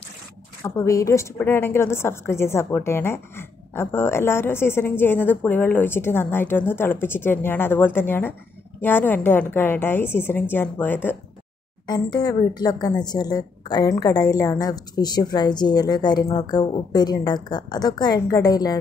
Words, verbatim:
അപ്പോൾ വീഡിയോ ഇഷ്ടപ്പെടുകയാണെങ്കിൽ ഒന്ന് സബ്സ്ക്രൈബ് ചെയ്ത് സപ്പോർട്ട് ചെയ്യണേ. അപ്പോൾ എല്ലാവരും സീസണിങ് ചെയ്യുന്നത് പുളിവെള്ളം ഒഴിച്ചിട്ട് നന്നായിട്ടൊന്ന് തിളപ്പിച്ചിട്ട് തന്നെയാണ്. അതുപോലെ തന്നെയാണ് ഞാനും എൻ്റെ അയൺ കടായി സീസണിങ് ചെയ്യാൻ പോയത്. എൻ്റെ വീട്ടിലൊക്കെ എന്ന് വെച്ചാൽ അയൺ കടായിലാണ് ഫിഷ് ഫ്രൈ ചെയ്യൽ, കാര്യങ്ങളൊക്കെ ഉപ്പേരി ഉണ്ടാക്കുക, അതൊക്കെ അയൺ കടായിലാണ്.